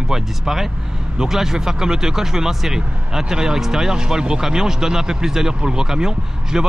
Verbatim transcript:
boîte disparaît. Donc là je vais faire comme le Toyota, je vais m'insérer intérieur extérieur, je vois le gros camion, je donne un peu plus d'allure pour le gros camion, je le vois